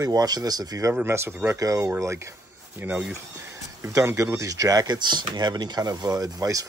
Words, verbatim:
Watching this, if you've ever messed with Ricco or like, you know, you've you've done good with these jackets and you have any kind of uh, advice